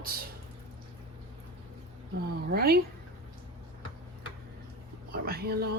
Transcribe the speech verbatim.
All right. Wipe my hand off.